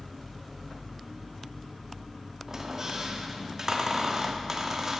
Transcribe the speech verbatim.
(no speech)